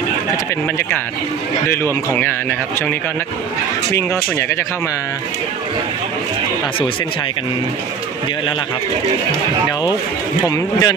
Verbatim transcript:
ก็จะเป็นบรรยากาศโดยรวมของงานนะครับช่วงนี้ก็นักวิ่งก็ส่วนใหญ่ก็จะเข้ามาสู่เส้นชัยกันเยอะแล้วล่ะครับเดี๋ยวผมเดิน